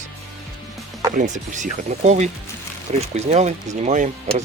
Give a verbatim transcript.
Принцип у всіх однаковий. Кришку зняли, знімаємо, роз